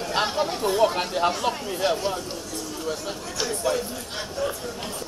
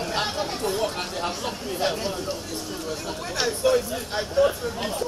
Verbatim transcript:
I'm coming to work and they have locked me here. Well, I don't think you were